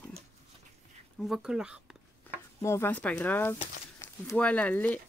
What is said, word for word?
On voit que l'arbre. Bon, enfin, c'est pas grave. Voilà les